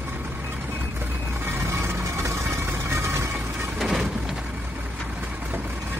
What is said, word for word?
(no speech)